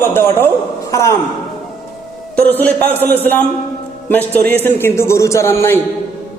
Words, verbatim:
দেওয়াটাও হারাম। তো রাসূল পাক সাল্লাল্লাহু আলাইহি ওয়াসাল্লাম মেষ চড়িয়েছেন কিন্তু গরু চড়ান নাই।